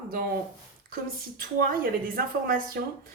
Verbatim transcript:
dans, comme si toi, il y avait des informations